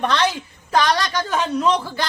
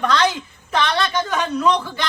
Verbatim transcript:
भाई ताला का जो है नोक